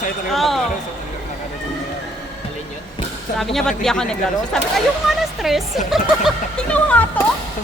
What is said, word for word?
Saya talaga oh. maglaro, so talagang nakalaro na yan. Alin yun? Sabi niya, ba't di ako naglaro? Sabi ko, ayoko nga na stress. Tingnan mo nga to.